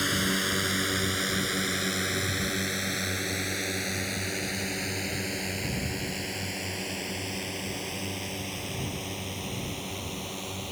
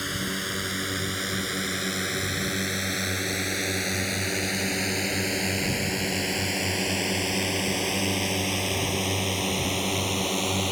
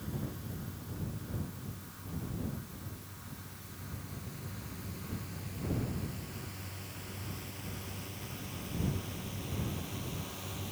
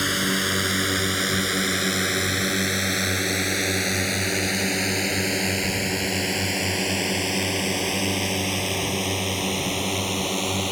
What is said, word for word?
(no speech)